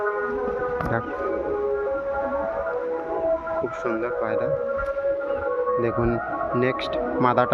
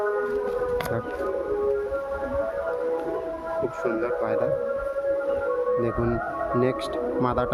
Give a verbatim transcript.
খুব সুন্দর পায়রা। দেখুন নেক্সট মাদাটা